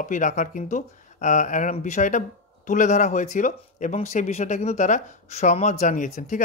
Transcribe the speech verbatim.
Copy রাখার কিন্তু বিষয়টা তুলে ধরা হয়েছিল এবং সেই বিষয়টা কিন্তু তারা সহমত জানিয়েছেন। ঠিক আছে।